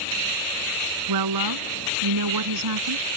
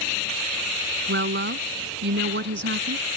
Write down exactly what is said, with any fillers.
Well, love, you know what has happened?